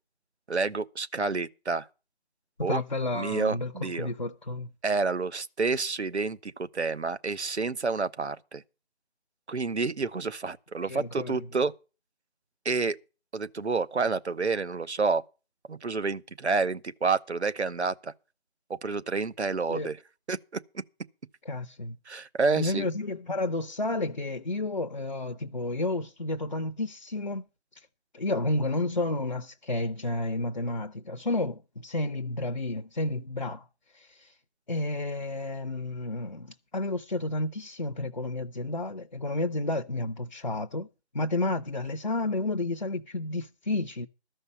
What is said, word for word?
Leggo scaletta. Oh bella un mio bel colpo di Dio, fortuna. era lo stesso identico tema e senza una parte. Quindi io cosa ho fatto? L'ho E fatto come tutto e ho detto: "Boh, qua è andato bene, non lo so." Ho preso ventitré, ventiquattro, dai che è andata. Ho preso trenta e Sì. lode. Casi Eh Invece lo sì. sai che è paradossale che io, ehm, tipo io ho studiato tantissimo io comunque non sono una scheggia in matematica, sono semi bravino, semi bravo. Ehm, avevo studiato tantissimo per economia aziendale, economia aziendale mi ha bocciato, matematica all'esame, uno degli esami più difficili